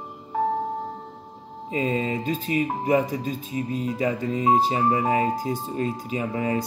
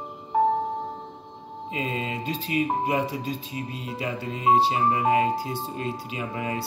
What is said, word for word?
دوتی دواتە دوتی بی دادنەیەکیان بەنای تێست ئۆیتریان بەنای